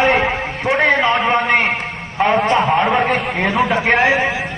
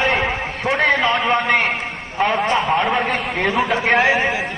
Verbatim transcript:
छोटे नौजवान ने और उसका हार्ड वर्क शेर नूं टक्किया है।